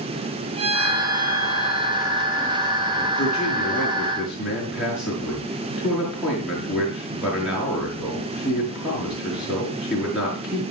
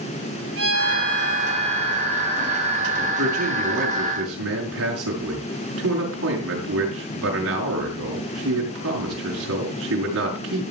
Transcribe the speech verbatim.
Virginia went with this man passively to an appointment which, but an hour ago, she had promised herself she would not keep.